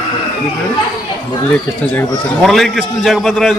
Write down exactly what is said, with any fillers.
Murali Krishna Jagapathi Murali Krishna Jagapathi Raju